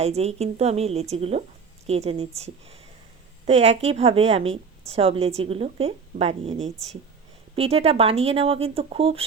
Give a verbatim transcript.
সাইজেই কিন্তু আমি লেচিগুলো কেটে নিচ্ছি। তো একইভাবে আমি সব লেচিগুলোকে বানিয়ে নিচ্ছি। পিঠেটা বানিয়ে নেওয়া কিন্তু খুব